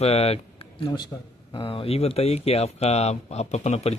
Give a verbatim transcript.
नमस्कार। ये बताइए कि आपका आप अपना परिचय